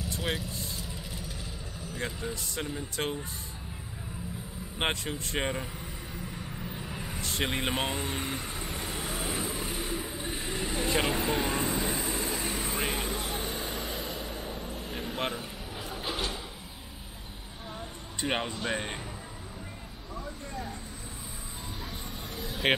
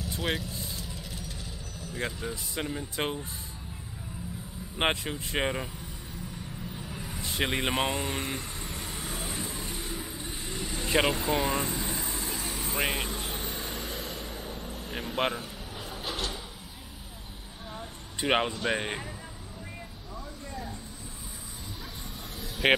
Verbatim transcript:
Twix. We got the cinnamon toast, nacho cheddar, chili limon, kettle corn, ranch, and butter. Two dollars a bag.